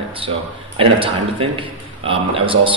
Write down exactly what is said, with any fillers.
So I didn't have time to think. Um, I was also